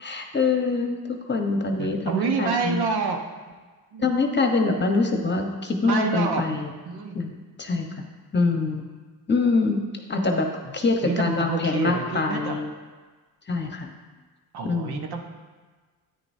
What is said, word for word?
เออ ทุกคนตอนนี้ทำใหของพ้ี่ไม่กลายเป็น หรอก ทำให้กลายเป็นแบบว่ารู้สึกว่า คิดไมากเกหรินไป อก อืม อืม ใช่ค่ะ อืม อืม อาจจะแบบเครียดกับกพี่ก็ ารวางโอเคแผนมากไป พี่ก็จะ ใช่ค่ะ โอ้โฮ อืม พี่ก็ต้อง